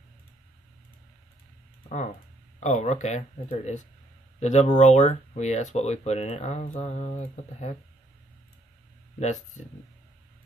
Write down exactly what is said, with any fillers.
Oh. Oh, okay. There it is. The double roller. We that's what we put in it. I was uh, like, what the heck? That's